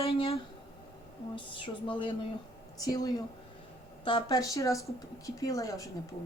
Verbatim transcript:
Ось що з малиною цілою. Та перший раз кипіла, я вже не пам'ятаю.